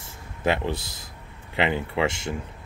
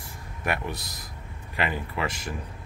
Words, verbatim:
that was kind of in question.